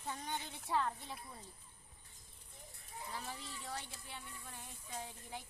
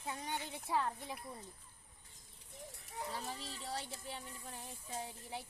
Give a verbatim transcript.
ചാർജില്ല ഫോണിൽ. നമ്മ വീഡിയോ അതിൻ്റെ പേയ്മെൻറ്റ് പോണേ ഇഷ്ടമായി ലൈക്ക്